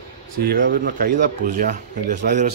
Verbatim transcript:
Si llega a haber una caída, pues ya el slider